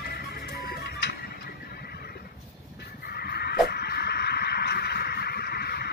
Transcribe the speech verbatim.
(no speech)